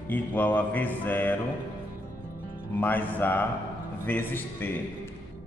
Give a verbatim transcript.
igual a V zero mais A vezes T.